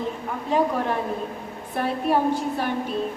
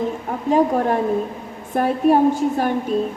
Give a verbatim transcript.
आपल्या घरांनी जायतीं आमची जाणटीं